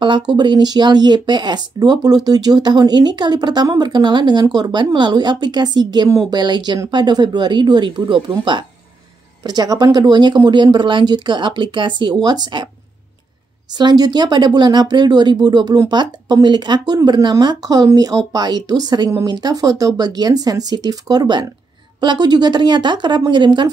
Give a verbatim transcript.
Pelaku berinisial Y P S, dua puluh tujuh tahun ini kali pertama berkenalan dengan korban melalui aplikasi game Mobile Legends pada Februari dua ribu dua puluh empat. Percakapan keduanya kemudian berlanjut ke aplikasi WhatsApp. Selanjutnya pada bulan April dua ribu dua puluh empat, pemilik akun bernama Call Me Opa itu sering meminta foto bagian sensitif korban. Pelaku juga ternyata kerap mengirimkan